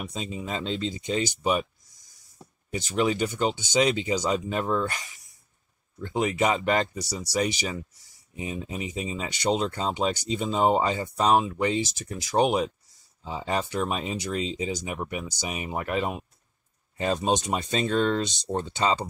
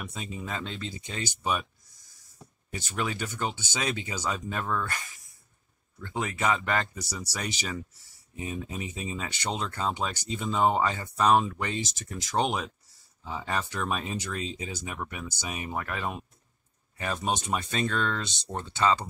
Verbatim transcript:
I'm thinking that may be the case, but it's really difficult to say because I've never really got back the sensation in anything in that shoulder complex. Even though I have found ways to control it uh, after my injury, it has never been the same. Like, I don't have most of my fingers or the top of